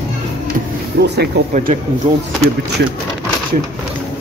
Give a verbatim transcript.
Gros cinquante, va déjà qu'on rentre, c'est bien.